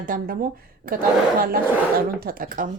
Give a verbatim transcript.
አዳም ደግሞ ቅጠሉ ካላችሁ ቅጠሉን ተጠቀሙ።